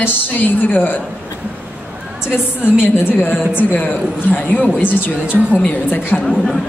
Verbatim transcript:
适应这个这个四面的这个这个舞台，因为我一直觉得就后面有人在看我们。